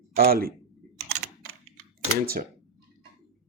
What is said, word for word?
Ali. Enter.